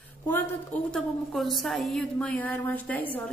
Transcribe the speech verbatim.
Quando o tampo mucoso saiu de manhã, eram umas dez horas.